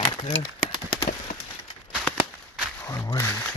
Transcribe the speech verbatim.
Yeah. Oh, wait.